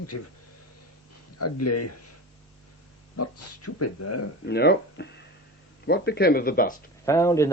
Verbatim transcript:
Ugly. Not stupid, though. No. What became of the bust? Found in